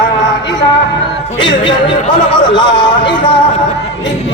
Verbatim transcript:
লা ইলাহা ইল্লাল্লাহ বলো বলো লা ইলাহা